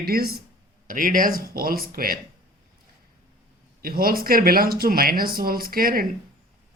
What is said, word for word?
it is read as whole square. The whole square belongs to minus whole square and